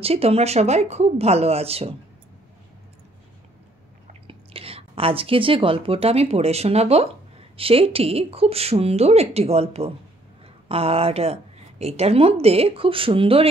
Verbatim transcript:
তোমরা সবাই খুব ভালো আছো। আজকে যে গল্পটা আমি পড়ে শোনাবো সেটি খুব সুন্দর একটি গল্প, আর এটার মধ্যে খুব সুন্দর